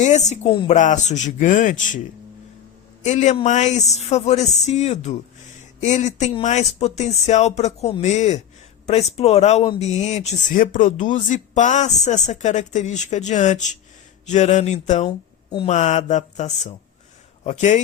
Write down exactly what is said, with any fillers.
Esse com um braço gigante, ele é mais favorecido, ele tem mais potencial para comer, para explorar o ambiente, se reproduz e passa essa característica adiante, gerando então uma adaptação. Ok?